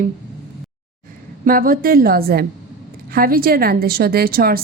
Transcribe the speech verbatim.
مواد لازم: هویج رنده شده چهارصد